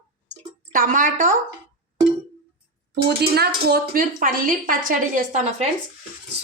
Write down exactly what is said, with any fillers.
Tomato పుదీనా కొత్తిమీర పల్లి పచ్చడి చేస్తాను ఫ్రెండ్స్.